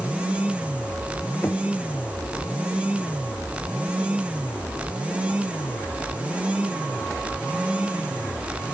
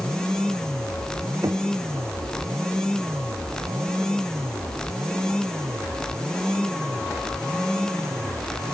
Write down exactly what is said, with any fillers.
(no speech)